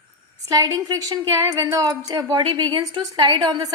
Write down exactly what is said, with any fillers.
Sliding friction क्या है? When the object, body begins to slide on the